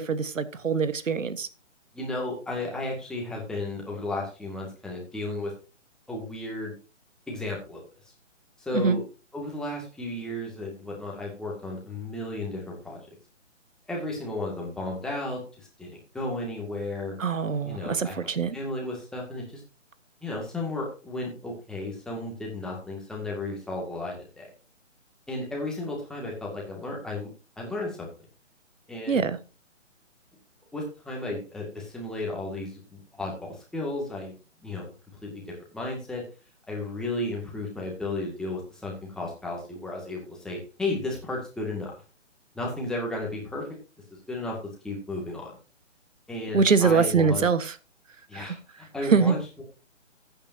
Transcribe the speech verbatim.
for this, like, whole new experience? You know, I I actually have been, over the last few months, kinda dealing with a weird example of this. Mhm. So, over the last few years and whatnot, I've worked on a million different projects. Every single one of them bombed out, just didn't go anywhere. You Oh, know, that's I helped unfortunate. family with stuff, and it just you know, some work went okay, some did nothing, some never even saw the light of day. And every single time I felt like I learned I I learned something. And Yeah. with time, I a assimilated all these oddball skills, I you know, completely different mindset. I really improved my ability to deal with the sunken cost fallacy where I was able to say, "Hey, this part's good enough. Nothing's ever gonna be perfect. This is good enough, let's keep moving on." And Which is a I lesson in launched itself. Yeah, I launched